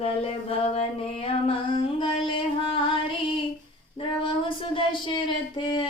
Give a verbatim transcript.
मंगल भवन अमंगल हारी द्रवहु सुदशरथ